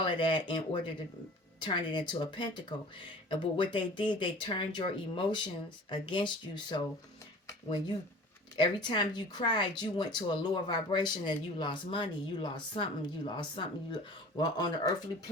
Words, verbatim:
of that in order to turn it into a pentacle. But what they did, they turned your emotions against you. So when you, every time you cried, you went to a lower vibration and you lost money, you lost something, you lost something. You, well, on the earthly plane,